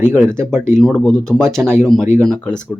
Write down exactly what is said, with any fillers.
ಮರಿಗಳಿರುತ್ತೆ. But ಇಲ್ಲಿ ನೋಡಬಹುದು ತುಂಬಾ ಚೆನ್ನಾಗಿರೋ ಮರಿಗಳನ್ನ ಕಳಿಸ್ಕೊಟ್ಟಿದ್ದಾರೆ.